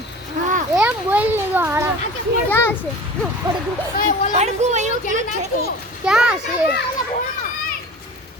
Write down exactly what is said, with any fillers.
એમ બોલ લીધો હાડા ક્યાં છે પડગું પડગું એવું ક્યાં છે ક્યાં છે